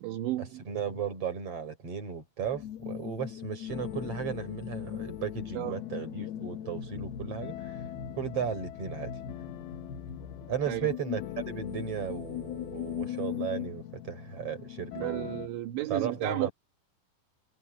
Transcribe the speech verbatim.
مظبوط. قسمناها برضو علينا على اتنين وبتاع ف- وبس مشينا كل حاجة نعملها باكجينج بقى، اه. التغليف والتوصيل وكل حاجة، كل ده على الاتنين عادي. أنا ايوه. سمعت إنك خارب الدنيا و- وما شاء الله يعني، وفاتح آه، شركة، البيزنس وتعرفني يا بتاعي عم.